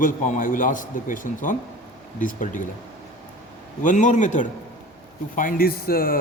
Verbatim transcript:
form I will ask the questions on this particular. One more method to find this uh,